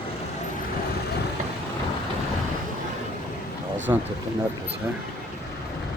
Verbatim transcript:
Gaziantep'ten herkese